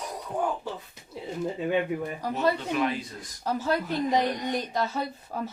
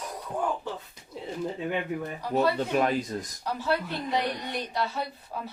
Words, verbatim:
What the? F they're everywhere. I'm what hoping, the blazers? I'm hoping they. Li I hope. I'm.